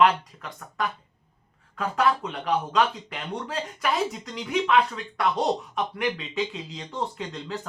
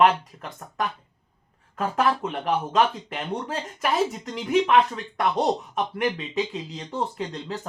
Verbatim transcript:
बाध्य कर सकता है। करतार को लगा होगा कि तैमूर में चाहे जितनी भी पाशविकता हो, अपने बेटे के लिए तो उसके दिल में